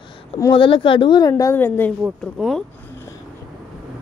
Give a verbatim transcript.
முதல்ல கடுகு ரெண்டாவது வெந்தயம் போட்டிருக்கோம்.